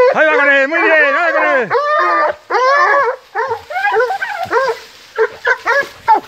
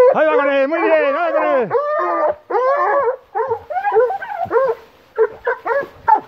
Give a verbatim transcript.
Ahí va con él, muy bien, ahí va con él.